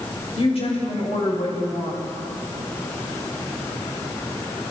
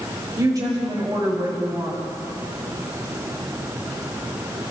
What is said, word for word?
You gentlemen order what you want.